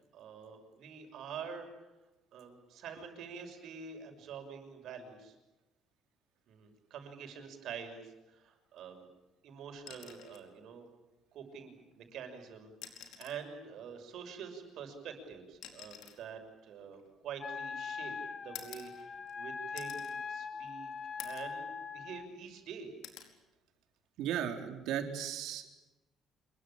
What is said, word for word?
Uh, we are um, simultaneously absorbing values, mm, communication styles, um, emotional, uh, you know, coping mechanism, and uh, social s- perspectives um, that uh, quietly shape the way we think, speak, and behave each day. Yeah, that's